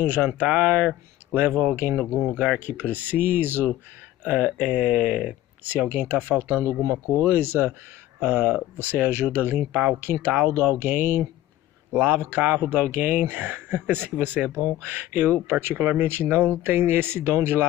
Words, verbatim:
um jantar, levo alguém em algum lugar que preciso, uh, é, se alguém está faltando alguma coisa, uh, você ajuda a limpar o quintal de alguém, lava o carro de alguém, se você é bom. Eu particularmente não tenho esse dom de lavar